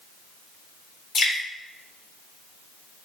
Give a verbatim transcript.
(no speech)